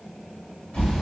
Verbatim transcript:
(no speech)